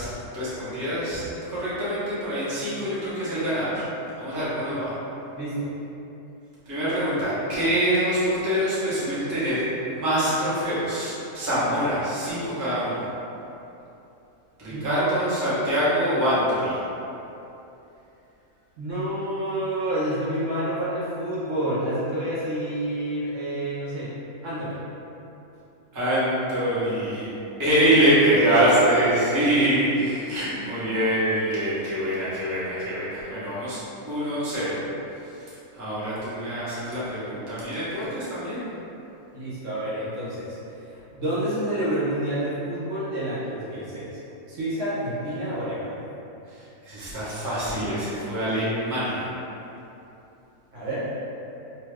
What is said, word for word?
respondidas correctamente, por ahí cinco yo creo que es el ganador. Vamos a ver cómo nos va. Primera pregunta, ¿qué dos porteros presumen tener más trofeos? Zamora, cinco cada uno. Ricardo, Santiago o Anthony. No, es muy malo para el fútbol. Así que voy a decir, eh, no sé, Anthony. Anthony. ¡Ey, le pegaste! Sí. Muy bien, muy bien. Qué buena, qué buena, qué buena. Bueno, vamos uno cero. Ahora tú me haces la pregunta. ¿Mi deportes también? Listo, a ver, entonces. ¿Dónde se celebró el Mundial de Fútbol del año dos mil seis? ¿Suiza, Argentina o Alemania? Ese está fácil, ese fue Alemania. A ver.